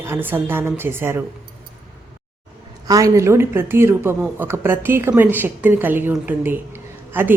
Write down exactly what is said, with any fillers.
అనుసంధానం చేశారు. ఆయనలోని ప్రతి రూపము ఒక ప్రత్యేకమైన శక్తిని కలిగి ఉంటుంది. అది